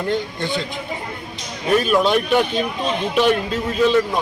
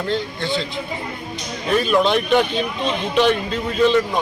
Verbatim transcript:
এসেছে। এই লড়াইটা কিন্তু দুটা ইন্ডিভিজুয়ালের নয়।